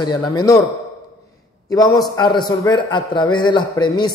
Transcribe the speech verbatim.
sería la menor. Y vamos a resolver a través de las premisas